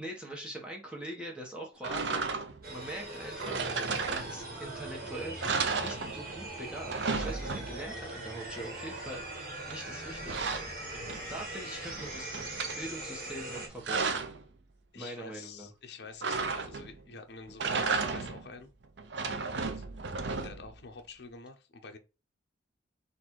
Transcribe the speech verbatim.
Nee, zum Beispiel, ich habe einen Kollege, der ist auch Kroate. Man merkt einfach, er ist intellektuell nicht so gut begabt. Ich weiß, was er gelernt hat in der Hauptschule. Auf jeden Fall nicht das Richtige. Da finde ich, könnte man das Bildungssystem noch verbessern. Meiner Meinung nach. Ich weiß nicht, also wir hatten in so auch einen. Der hat auch eine Hauptschule gemacht und bei den